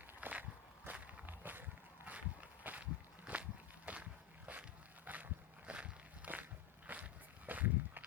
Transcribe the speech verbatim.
(no speech)